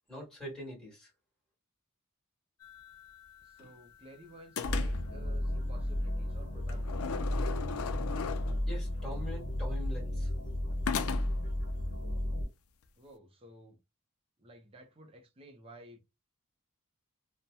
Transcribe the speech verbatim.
not certainties. So clairvoyance is possibilities or probabilities. Yes, dominant timelines. Whoa, so like that would explain why